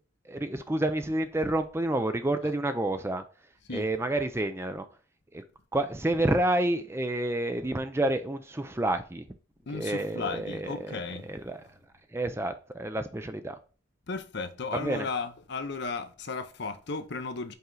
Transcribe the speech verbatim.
ri- scusami se ti interrompo di nuovo, ricordati una cosa, Sì. eh, magari segnalo. Eh, qua- se verrai eh, di mangiare un souvlaki, Un souvlaki, ok. che è la- esatto, è la specialità. Perfetto, Va bene? allora, allora sarà fatto, prenoto gi-